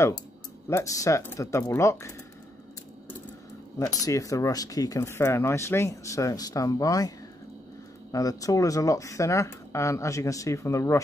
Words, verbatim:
So let's set the double lock. Let's see if the rust key can fare nicely. So stand by. Now the tool is a lot thinner, and as you can see from the rust